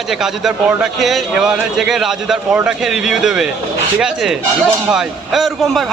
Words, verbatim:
যে কাজুদার পরোটা খেয়ে এবার হচ্ছে রাজুদার পরোটা খেয়ে রিভিউ দেবে, ঠিক আছে রূপম ভাই। এ রূপম ভাই